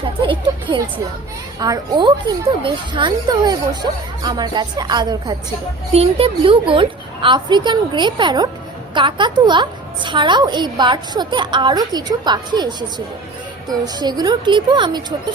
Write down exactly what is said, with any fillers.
সাথে একটু খেলছিলাম, আর ও কিন্তু বেশ শান্ত হয়ে বসে আমার কাছে আদর খাচ্ছিল। তিনটে blue gold, African grey parrot, কাকাতুয়া ছাড়াও এই বার্ড শোতে আরও কিছু পাখি এসেছিল, তো সেগুলোর ক্লিপও আমি ছোট্ট